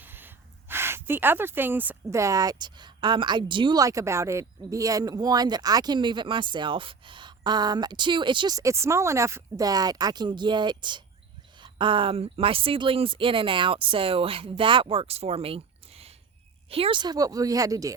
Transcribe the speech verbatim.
The other things that um, I do like about it being, one, that I can move it myself. Um, two, it's just, it's small enough that I can get um, my seedlings in and out. So that works for me. Here's what we had to do.